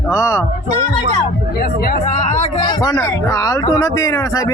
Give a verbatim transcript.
હા પણ હાલતું નથી સાહેબ.